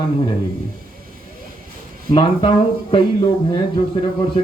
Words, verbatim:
हो जाएगी। मानता हूं कई लोग हैं जो सिर्फ और सिर्फ